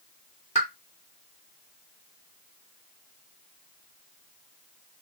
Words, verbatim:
(no speech)